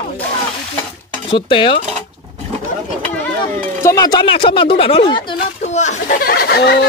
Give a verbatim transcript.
Sụt té sao mà cho mẹ sao mà tôi đã đó luôn